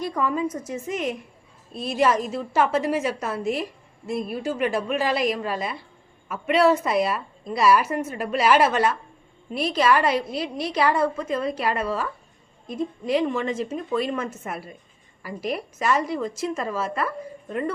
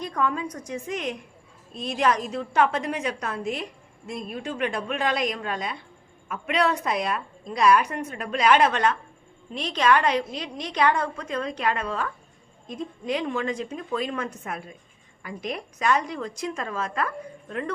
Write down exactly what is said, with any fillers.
ఈ కామెంట్స్ వచ్చేసి ఇది ఇది ఉట్ట అబద్ధమే చెప్తా ఉంది, దీనికి యూట్యూబ్లో డబ్బులు రాలే ఏం రాలే, అప్పుడే వస్తాయా, ఇంకా యాడ్సెన్స్లో డబ్బులు యాడ్ అవ్వాలా, నీకు యాడ్ అయి నీ నీకు యాడ్ అవ్వకపోతే ఎవరికి యాడ్ అవ్వవా? ఇది నేను మొన్న చెప్పింది పోయిన మంత్ శాలరీ. అంటే శాలరీ వచ్చిన తర్వాత రెండు